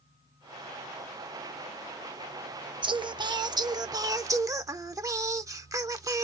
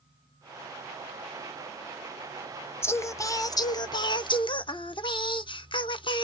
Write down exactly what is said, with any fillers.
Jingle bells, jingle bells, jingle all the way. Oh, what fun